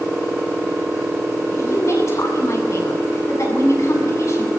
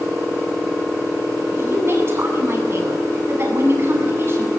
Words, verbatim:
You may talk in my favor, but that when you come to issue,